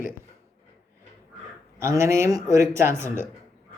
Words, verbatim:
അങ്ങനെയും ഒരു ചാൻസ് ഉണ്ട്.